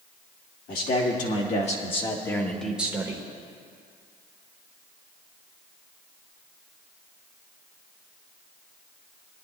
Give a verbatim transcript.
I staggered to my desk and sat there in a deep study.